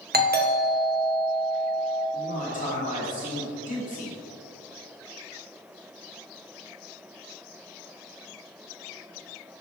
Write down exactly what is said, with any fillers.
You want to talk about a scene doozy?